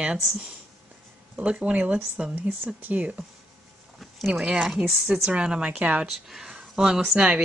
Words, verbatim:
pants. Look at when he lifts them. He's so cute. Anyway, yeah, he sits around on my couch along with Snivy.